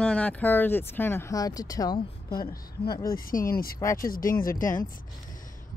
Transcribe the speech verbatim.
On our cars, it's kind of hard to tell, but I'm not really seeing any scratches, dings, or dents.